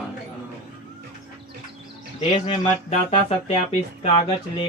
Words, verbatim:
देश में मतदाता सत्यापित कागज ले